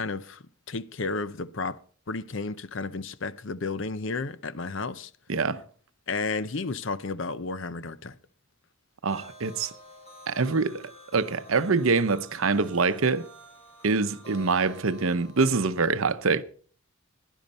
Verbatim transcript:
kind of take care of the property came to kind of inspect the building here at my house, Yeah. and he was talking about Warhammer Dark Tide. Oh, it's every okay, every game that's kind of like it is, in my opinion, this is a very hot take.